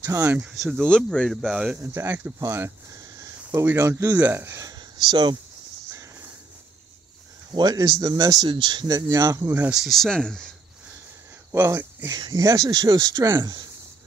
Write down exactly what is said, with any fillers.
time to deliberate about it and to act upon it. But we don't do that. So, what is the message Netanyahu has to send? Well, he has to show strength.